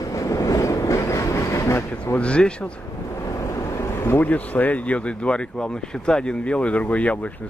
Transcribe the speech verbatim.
Значит, вот здесь вот будет стоять, где вот эти два рекламных щита, один белый, другой яблочный